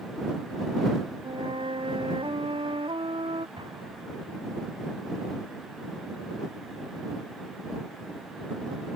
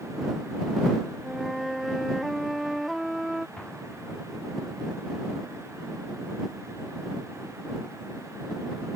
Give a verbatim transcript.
(no speech)